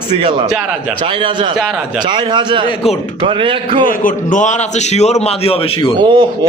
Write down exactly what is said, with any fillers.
চার হাজার চার হাজার চার হাজার চার হাজার রেকর্ড রেকর্ড রেকর্ড নোয়ার আছে শিওর মাদি হবে শিওর ও